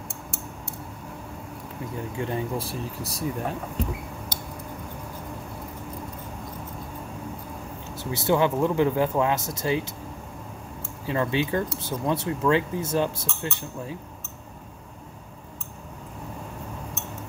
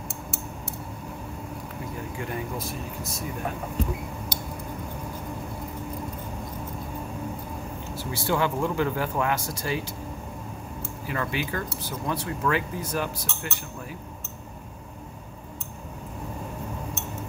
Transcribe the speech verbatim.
Get a good angle so you can see that. So we still have a little bit of ethyl acetate in our beaker. So once we break these up sufficiently,